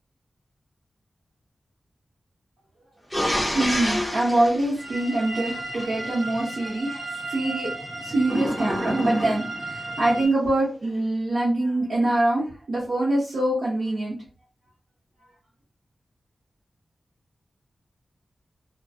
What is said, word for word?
Mhm. I've always been tempted to get a more serious, serious, serious camera, but then I think about lugging in around. The phone is so convenient.